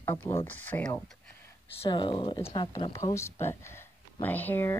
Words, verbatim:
upload failed. So it's not going to post, but my hair